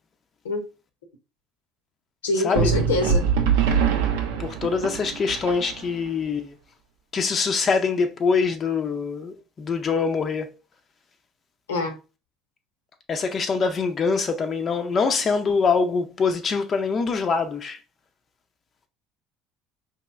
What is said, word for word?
Sim, com sabe? certeza. Por todas essas questões que, que se sucedem depois do, do Joel morrer. É. Essa questão da vingança também não, não sendo algo positivo para nenhum dos lados.